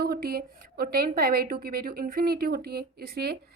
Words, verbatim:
होती है और टेन पाई बाई टू की वैल्यू इन्फिनिटी होती है, इसलिए